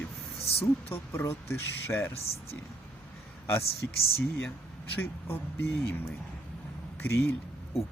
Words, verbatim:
суто проти шерсті, асфіксія чи обійми, кріль